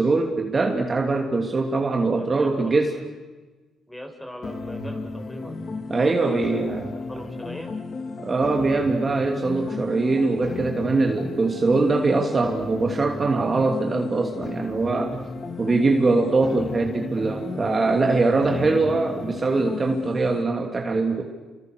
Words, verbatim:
الكوليسترول في الدم. أنت عارف بقى الكوليسترول طبعًا وأضراره في الجسم. بيأثّر على القلب تقريبًا. أيوه بي يحصل له شرايين؟ آه، بيعمل بقى يحصل له شرايين، وغير كده كمان الكوليسترول ده بيأثّر مباشرةً على عضلة القلب أصلًا، يعني هو وبيجيب جلطات والحاجات دي كلّها، فلأ هي الرياضة حلوة بسبب الكام طريقة اللي أنا قُلت لك عليهم دول.